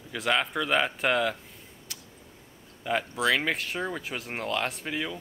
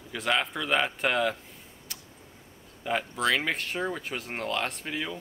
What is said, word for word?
because after that uh, that brain mixture, which was in the last video,